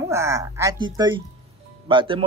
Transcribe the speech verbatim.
là i tê tê bê tê